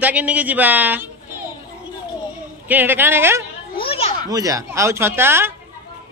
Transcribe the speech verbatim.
किन के जीवा के हेडा काने का मुजा मुजा आउ छता